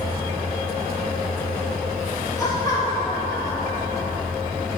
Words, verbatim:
(no speech)